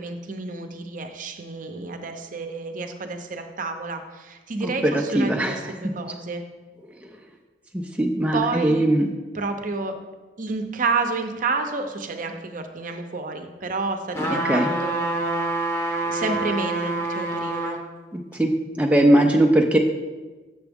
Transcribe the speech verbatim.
venti minuti riesci ad essere riesco ad essere a tavola. Ti direi forse una Operativa. di queste due cose. Sì, sì, ma, Poi, ehm proprio in caso in caso, succede anche che ordiniamo fuori, però sta Ah, okay. diventando sempre meno nell'ultimo periodo. Mh, sì. Eh beh, immagino perché